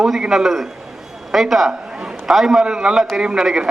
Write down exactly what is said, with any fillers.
தொகுதிக்கு நல்லது ரைட்டா தாய்மார்களுக்கு நல்லா தெரியும்னு நினைக்கிறேன்.